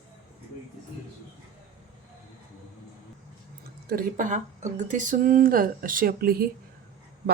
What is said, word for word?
तर ही पहा, अगदी सुंदर अशी आपली ही